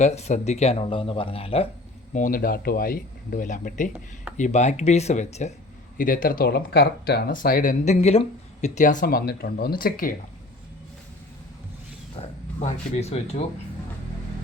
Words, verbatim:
ശ്രദ്ധിക്കാനുള്ളതെന്ന് പറഞ്ഞാൽ മൂന്ന് ഡാട്ടുമായി രണ്ട് വേലാമ്പെട്ടി ഈ ബാക്ക് പീസ് വെച്ച് ഇത് എത്രത്തോളം കറക്റ്റാണ്, സൈഡ് എന്തെങ്കിലും വ്യത്യാസം വന്നിട്ടുണ്ടോ എന്ന് ചെക്ക് ചെയ്യണം. ബാക്ക് പീസ് വെച്ചു,